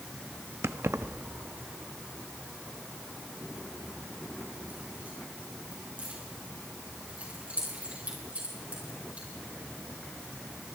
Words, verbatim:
(no speech)